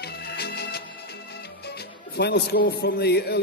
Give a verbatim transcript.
Final score from the early